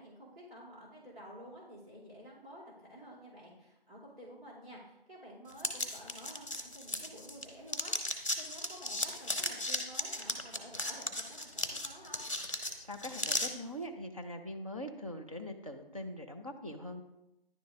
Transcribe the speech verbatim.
những không khí cởi mở ngay từ đầu luôn á, thì sẽ dễ gắn bó tập thể hơn nha bạn. Ở công ty của mình nha, các bạn mới cũng cởi mở hơn cho những cái buổi vui vẻ luôn á. Khi nhóm của bạn bắt đầu có thành viên mới mà thay đổi rõ rệt trong các hoạt động kết nối không? Sau các hoạt động kết nối thì thành viên mới thường trở nên tự tin rồi đóng góp nhiều hơn.